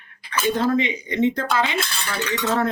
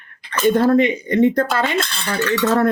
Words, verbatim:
এই ধরনের নিতে পারেন, আবার এই ধরনের